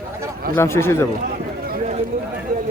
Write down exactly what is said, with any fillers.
নিলাম শেষে যাব।